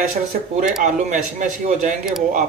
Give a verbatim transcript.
masher से पूरे आलू मैशी मैशी हो जाएंगे, वो आप